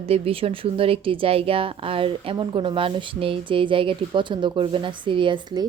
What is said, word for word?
ভীষণ সুন্দর একটি জায়গা, আর এমন কোনো মানুষ নেই যে এই জায়গাটি পছন্দ করবে না সিরিয়াসলি।